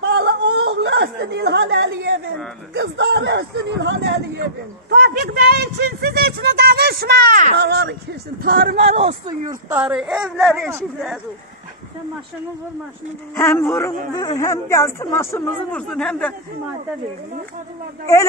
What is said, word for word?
Oğlu ölsün İlhan Əliyev'in, kızları ölsün İlhan Əliyev'in. Topik Bey'in çinsiz içini danışma. Dağları kesin, tarman olsun yurtları, evler, eşikler. Sen maşını vur, maşını vur. Hem vurun, hem gelsin maşımızı vursun, hem de...